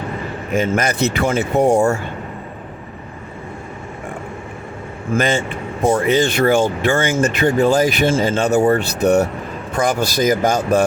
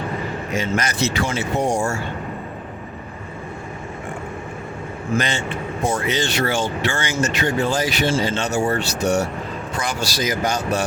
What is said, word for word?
in Matthew twenty-four uh, meant for Israel during the tribulation. In other words, the prophecy about the